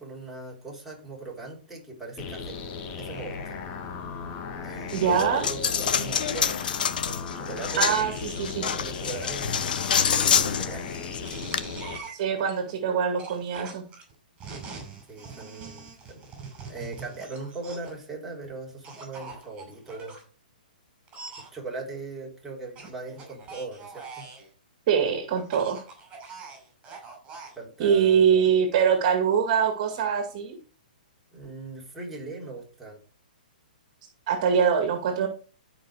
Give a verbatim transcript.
con una cosa como crocante que parece café. Eso me gusta. Y el ¿Ya? otro que es una crema con chocolate Ah, sí, sí, sí. y el chocolate es espectacular. Sí, cuando chica igual los comía eso. Sí, son, eh, cambiaron un poco la receta, pero esos son como de mis favoritos. El chocolate creo que va bien con todo, ¿no es cierto? Sí, con todo. Falta... Y, pero caluga o cosas así, Mm, el fruit gelé me gusta. hasta el día de hoy lo encuentro